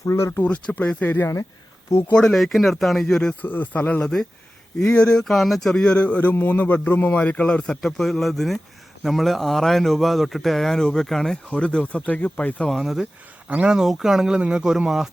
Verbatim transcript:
ഫുള്ളൊരു tourist place area ആണ്. പൂക്കോട് ലേക്കിൻ്റെ അടുത്താണ് ഈ ഒരു സ്ഥലം ഉള്ളത്. ഈ ഒരു കാണുന്ന ചെറിയൊരു ഒരു മൂന്ന് ബെഡ്റൂം മാതിരിക്കുള്ള ഒരു സെറ്റപ്പ് ഉള്ളതിന് നമ്മൾ ആറായിരം രൂപ തൊട്ടിട്ട് ഏഴായിരം രൂപയൊക്കെയാണ് ഒരു ദിവസത്തേക്ക് പൈസ വാങ്ങുന്നത്. അങ്ങനെ നോക്കുകയാണെങ്കിൽ നിങ്ങൾക്ക് ഒരു മാസം